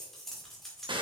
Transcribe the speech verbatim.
(no speech)